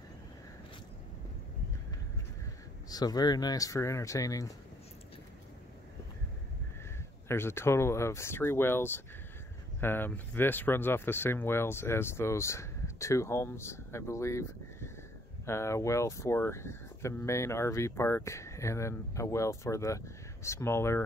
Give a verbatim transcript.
So very nice for entertaining. There's a total of three wells. Um, this runs off the same wells as those two homes, I believe. Uh, a well for the main R V park, and then a well for the smaller